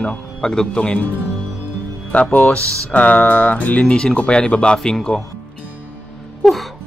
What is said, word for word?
no, pagdugtungin. Tapos uh, linisin ko pa yan, ibabuffing ko. Whew.